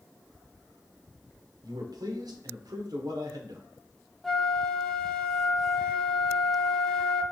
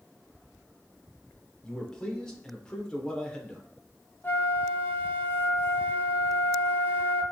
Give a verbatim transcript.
You were pleased and approved of what I had done.